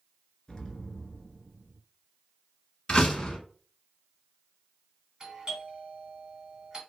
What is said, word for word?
(no speech)